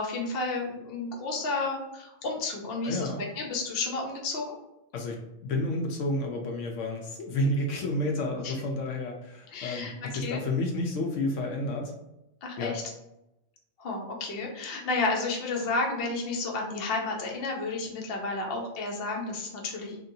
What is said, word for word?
Auf jeden Fall 'n großer Umzug. Und wie ist es bei Ja. dir? Bist du schon mal umgezogen? Also, ich bin umgezogen, aber bei mir waren's wenige Kilometer. Also, von daher, ähm, hat sich da Okay. für mich nicht so viel verändert. Ach Ja. echt? Oh, okay. Na ja, also, ich würde sagen, wenn ich mich so an die Heimat erinnere, würde ich mittlerweile auch eher sagen, dass es natürlich